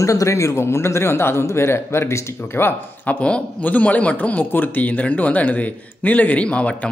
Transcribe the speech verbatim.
முண்டந்துறைன்னு இருக்கும். முண்டந்துறை வந்து அது வந்து வேறு வேறு டிஸ்ட்ரிக்ட். ஓகேவா? அப்போது முதுமலை மற்றும் முக்குருத்தி இந்த ரெண்டும் வந்து என்னது நீலகிரி மாவட்டம்.